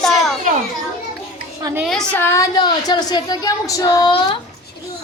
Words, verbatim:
અને સાદો. ચલો સ્વેટર ક્યાં મૂકશો?